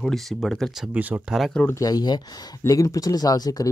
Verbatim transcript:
थोड़ी सी बढ़कर छब्बीस सौ अठारह करोड़ की आई है, लेकिन पिछले साल से करीब